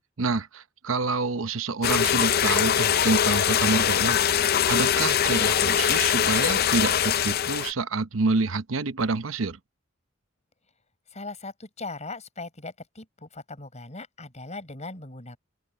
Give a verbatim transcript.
Nah, kalau seseorang sudah tahu tuh tentang fatamorgana, adakah cara khusus supaya tidak tertipu saat melihatnya di padang pasir? Salah satu cara supaya tidak tertipu fatamorgana adalah dengan menggunakan